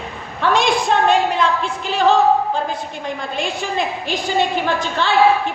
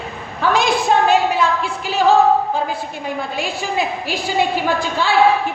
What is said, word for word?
हमेशा मेल मिलाप किसके लिए हो? परमेश्वर की महिमा के लिए। यीशु ने यीशु ने कीमत चुकाई।